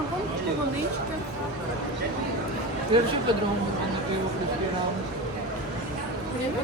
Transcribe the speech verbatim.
Пончики, водички. Я взагалі по-другому не пиво прибирала.